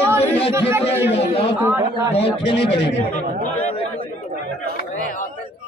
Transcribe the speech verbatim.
खेलनी पड़ेगी।